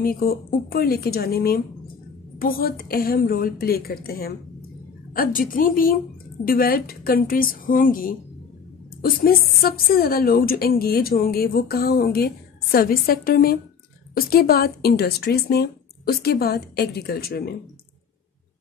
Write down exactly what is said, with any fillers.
Army को ऊपर लेके जाने में बहुत अहम रोल प्ले करते हैं। अब जितनी भी डेवलप्ड कंट्रीज होंगी उसमें सबसे ज्यादा लोग जो एंगेज होंगे वो कहाँ होंगे? सर्विस सेक्टर में, उसके बाद इंडस्ट्रीज में, उसके बाद एग्रीकल्चर में।